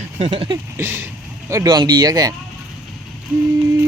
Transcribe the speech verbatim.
ดวงดีแท้